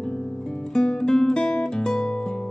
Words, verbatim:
(no speech)